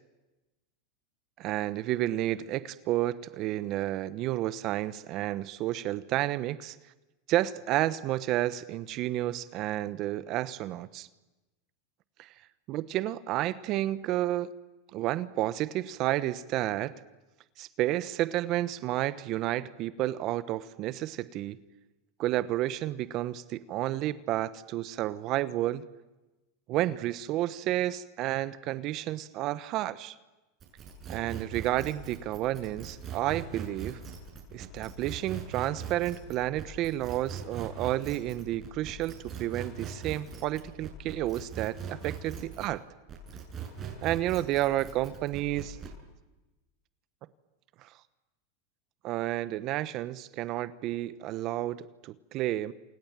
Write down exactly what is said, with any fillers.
And we will need expert in uh, neuroscience and social dynamics just as much as engineers and uh, astronauts. But you know, I think uh, one positive side is that space settlements might unite people out of necessity. Collaboration becomes the only path to survival when resources and conditions are harsh. And regarding the governance, I believe establishing transparent planetary laws uh, early in the crucial to prevent the same political chaos that affected the Earth. And you know, there are companies and nations cannot be allowed to claim